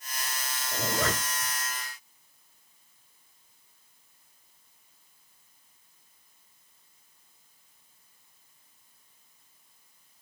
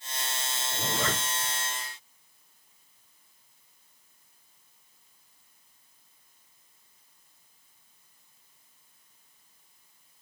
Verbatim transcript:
(no speech)